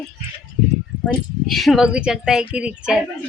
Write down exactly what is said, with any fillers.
बघू शकता की रिक्षा